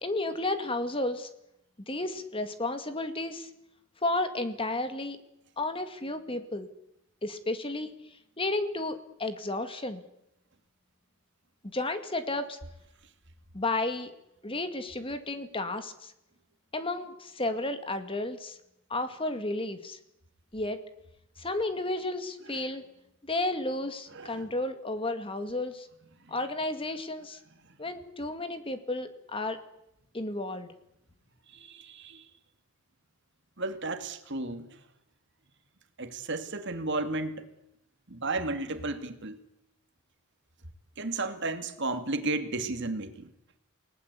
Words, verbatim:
In nuclear households, these responsibilities fall entirely on a few people, especially leading to exhaustion. Joint setups, by redistributing tasks among several adults, offer reliefs. Yet, some individuals feel they lose control over households, organizations when too many people are involved. Well, that's true. Excessive involvement by multiple people can sometimes complicate decision making.